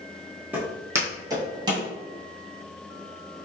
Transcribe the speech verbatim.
(no speech)